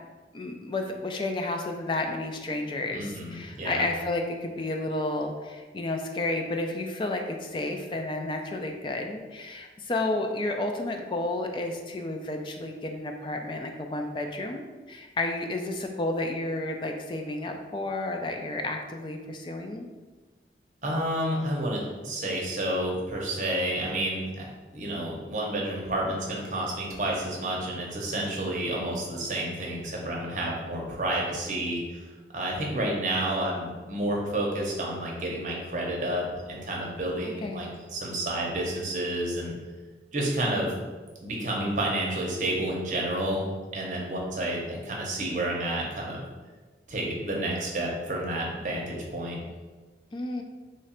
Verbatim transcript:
with with sharing a house with that many strangers, Mhm. I Yeah. I feel like it could be a little, you know, scary, but if you feel like it's safe, then then that's really good. So, your ultimate goal is to eventually get an apartment, like a one-bedroom? Are you is this a goal that you're, like, saving up for or that you're actively pursuing? Um, I wouldn't say so per se. I mean, uh, you know, one bedroom apartment's gonna cost me twice as much, and it's essentially almost the same thing, except for I'm gonna have more privacy. Uh, I think right now I'm more focused on like getting my credit up and kind of building Okay. like some side businesses and just kind of becoming financially stable in general. And then once I, I kind of see where I'm at, kind of take the next step from that vantage point. Mm.